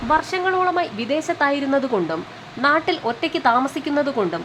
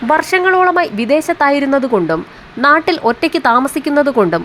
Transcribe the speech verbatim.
വർഷങ്ങളോളമായി വിദേശത്തായിരുന്നതുകൊണ്ടും നാട്ടിൽ ഒറ്റയ്ക്ക് താമസിക്കുന്നതുകൊണ്ടും